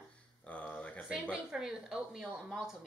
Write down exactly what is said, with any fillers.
uh, that kind of Same thing. Same thing for me with oatmeal and malto meal.